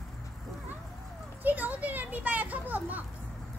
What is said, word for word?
She's only going to be by a couple of months.